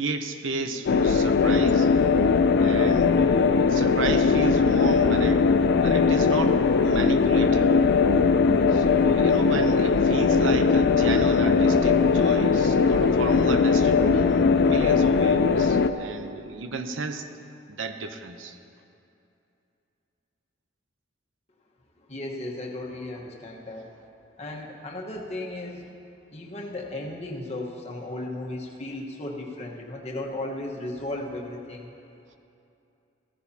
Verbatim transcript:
create space for surprise, and surprise feels warm when it when it is not manipulated. So you know when it feels like a genuine artistic choice, not a formula tested in millions of years, and you can sense that difference. Yes, yes, I totally understand that. And another thing is, even the endings of some old movies feel so different, you know, they don't always resolve everything.